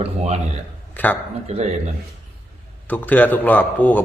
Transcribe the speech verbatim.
เป็นหัวนี่แหละครับมันก็ได้นั่นทุกเทื่อทุกรอบปูกับ